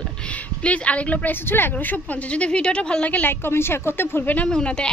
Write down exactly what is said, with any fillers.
Please. আর এগুলো price হচ্ছিল এগারোশো পঞ্চাশ। যদি ভিডিওটা ভালো লাগে লাইক কমেন্ট শেয়ার করতে ভুলবেন না। আমি ওনাদের